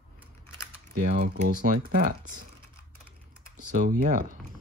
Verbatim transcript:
Yeah, it goes like that. So yeah.